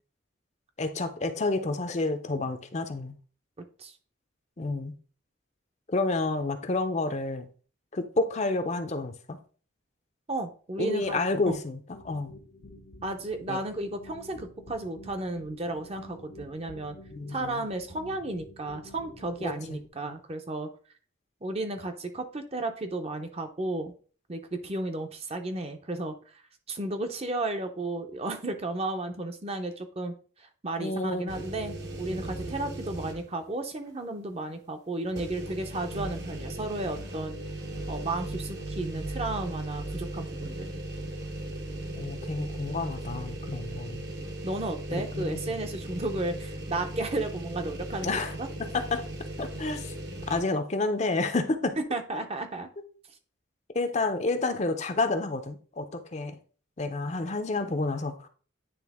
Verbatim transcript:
애착, 애착이 더 사실 더 많긴 하잖아요. 그렇지. 음. 그러면 막 그런 거를 극복하려고 한 적은 있어? 어, 우리는 이미 가, 알고 어, 있으니까? 어. 아직 예. 나는 그 이거 평생 극복하지 못하는 문제라고 생각하거든. 왜냐면 음, 사람의 성향이니까, 성격이 그렇지. 아니니까. 그래서 우리는 같이 커플 테라피도 많이 가고, 근데 그게 비용이 너무 비싸긴 해. 그래서 중독을 치료하려고 이렇게 어마어마한 돈을 쓰는 게 조금 말이 이상하긴 한데, 우리는 같이 테라피도 많이 가고, 심리 상담도 많이 가고, 이런 얘기를 되게 자주 하는 편이야. 서로의 어떤 어, 마음 깊숙이 있는 트라우마나 부족한 부분들. 어, 되게 공감하다, 그런 거. 너는 어때? 그 음. 에스엔에스 중독을 낫게 하려고 뭔가 노력하는 게 있어? 아직은 없긴 한데, 일단, 일단 그래도 자각은 하거든. 어떻게 내가 한 한 시간 보고 나서